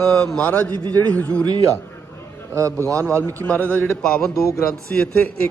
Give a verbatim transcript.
ਮਹਾਰਾਜ ਜੀ ਦੀ ਜਿਹੜੀ ਹਜ਼ੂਰੀ ਆ ਭਗਵਾਨ ਵਾਲਮੀਕੀ ਮਹਾਰਾਜ ਦਾ ਜਿਹੜੇ ਪਾਵਨ ਦੋ ਗ੍ਰੰਥ ਸੀ ਇੱਥੇ